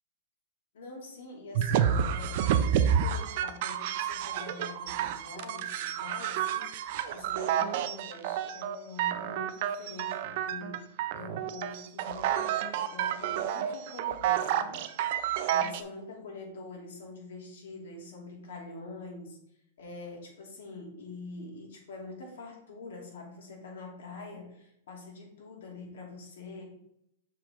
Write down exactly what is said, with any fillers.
Não, sim, e assim, eh, isso que a gente estava vendo que você falou da questão de hábitos e tal, assim, essa semana no Nordeste é é muito diferente de do oposto do Nordeste, porque o Nordeste é muito acolhedor, sabe. Eles são muito acolhedores, são divertidos, eles são brincalhões, é, tipo assim, e, e, tipo, é muita fartura, sabe? Você tá na praia, passa de tudo ali para você.